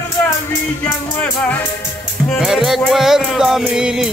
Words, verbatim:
La Villa Nueva me recuerda a mi niña.